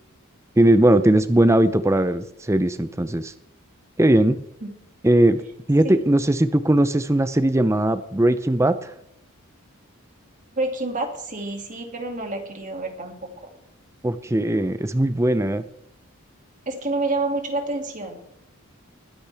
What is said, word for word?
Tienes, bueno, tienes buen hábito para ver series, entonces, qué bien. Eh, fíjate, Sí. no sé si tú conoces una serie llamada Breaking Bad. Breaking Bad, sí, sí, pero no la he querido ver tampoco. Porque es muy buena. Es que no me llama mucho la atención.